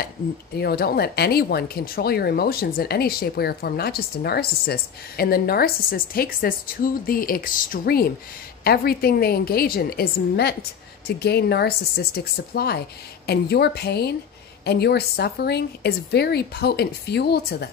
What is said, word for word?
you know, don't let anyone control your emotions in any shape, way, or form, not just a narcissist. And the narcissist takes this to the extreme. Everything they engage in is meant to gain narcissistic supply. And your pain and your suffering is very potent fuel to them.